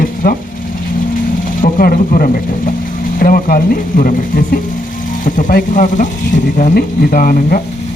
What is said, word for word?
పెట్టేస్తాం, ఒక అడుగు దూరం పెట్టేద్దాం, ఎడమ కాలుని దూరం పెట్టేసి కొంచెం పైకి లాగుదాం, శరీరాన్ని నిదానంగా